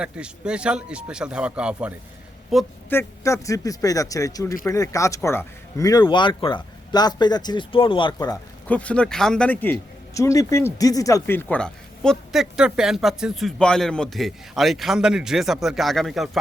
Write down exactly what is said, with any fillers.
একটা special special ধামাকা অফারে প্রত্যেকটা থ্রি পিস পেয়ে যাচ্ছে এই চুনরি প্রিন্টের কাজ করা, মিরর ওয়ার্ক করা, প্লাস পেয়ে যাচ্ছেন স্টোন ওয়ার্ক করা, খুব সুন্দর খানদানি কি চুনরি প্রিন্ট ডিজিটাল প্রিন্ট করা। প্রত্যেকটার প্যান্ট পাচ্ছেন সুইচ বয়েলের মধ্যে। আর এই খানদানি ড্রেস আপনাদেরকে আগামীকাল